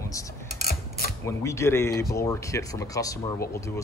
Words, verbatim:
When we get a blower kit from a customer, what we'll do is